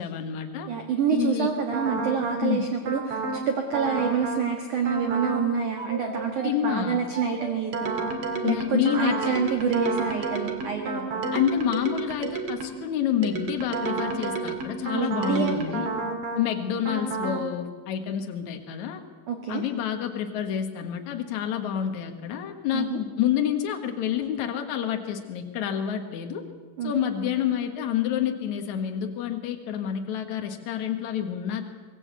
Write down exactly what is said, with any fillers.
అవన్నమాట. Yeah! ఇన్ని చూసావు కదా! మధ్యలో ఆకలేసినప్పుడు చుట్టుపక్కల ఏమైనా స్నాక్స్ కానీ అవేమన్నా ఉన్నాయా? అంటే దాంట్లో నీకు తిన్నా. బాగా నచ్చిన ఐటెమ్ ఏది? నే లేక కొంచెం నేనైతే ఆశ్చర్యానికి గురి చేసిన ఐటెమ్ ఐటెమ్? అంటే మామూలుగా అయితే ఫస్ట్ నేను మెక్‌డి బా ప్రిఫర్ చేస్తా. అక్కడ చాలా మెక్‌డి అంటే? బావుంటుంది. మెక్‌డొనాల్డ్స్‌లో ఐటెమ్స్ ఉంటాయి కదా! ఓకే. అవి బాగా ప్రిఫర్ చేస్తానన్నమాట. అవి చాలా బావుంటాయి అక్కడ. నాకు హుహు. ముందు నుంచే అక్కడికి వెళ్ళిన తర్వాత అలవాటు చేసుకున్నా. ఇక్కడ అలవాటు లేదు. సో, హుహు. మధ్యాహ్నం అయితే అందులోనే తినేసాం. ఎందుకు అంటే ఇక్కడ మనకిలాగా రెస్టారెంట్‌లు అవి ఉన్నా